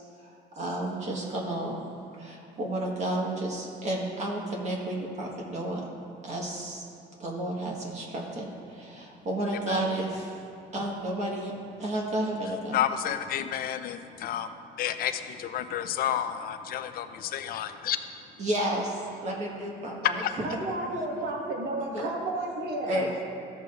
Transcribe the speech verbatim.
Um, just come on. Woman of God, just, and I will connect with you, Prophet Noah, as the Lord has instructed. Woman of God, if uh, nobody, uh, go ahead, no, I was saying amen, and um, they asked me to render a song. I'm generally don't be singing like that. Yes, let me do my mic. Come on here, Prophet Noah, come on here. Hey.